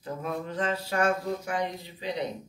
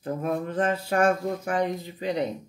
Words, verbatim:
Então, vamos achar os locais diferentes.